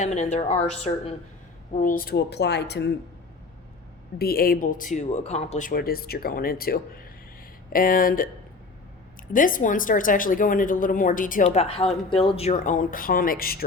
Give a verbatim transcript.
feminine, there are certain rules to apply to be able to accomplish what it is that you're going into. And this one starts actually going into a little more detail about how to build your own comic strip.